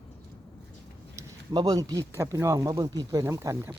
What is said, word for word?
มาเบิ่งพริกครับพี่น้องมาเบิ่งพริกด้วยน้ำกันครับ